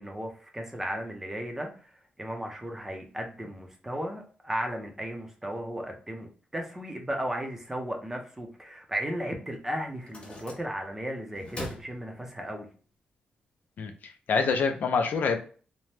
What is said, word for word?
ان هو في كاس العالم اللي جاي ده امام عاشور هيقدم مستوى اعلى من اي مستوى هو قدمه، تسويق بقى وعايز يسوق نفسه. بعدين لعيبه الاهلي في البطولات العالميه اللي زي كده بتشم نفسها قوي. مم. يعني انت شايف امام عاشور هيبقى